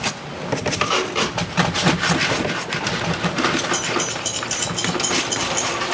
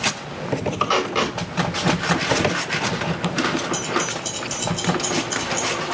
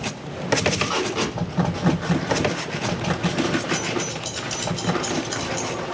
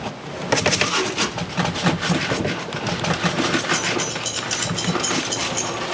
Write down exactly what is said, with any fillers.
(no speech)